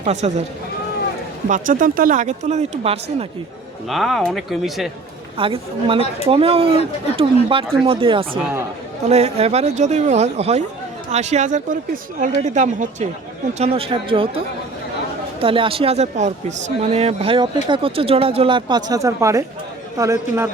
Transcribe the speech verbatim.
পাঁচ হাজার। বাচ্চার দাম তাহলে আগের তুলনায় একটু বাড়ছে নাকি? না, অনেক কমেছে। আগে মানে কমেও একটু বাড়তির মধ্যে আছে। তাহলে এবারে যদি হয় আশি হাজার করে পিস অলরেডি দাম হচ্ছে, পঞ্চান্ন ষাট যেহেতু, তাহলে আশি হাজার পাওয়ার পিস। মানে ভাই অপেক্ষা করছে জোড়া জোড়া আর পাঁচ হাজার পারে, তাহলে তিনার